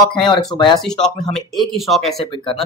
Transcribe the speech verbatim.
stock है और एक सौ बयासी स्टॉक में हमें एक ही स्टॉक ऐसे पिक करना